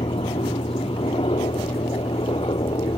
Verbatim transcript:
(no speech)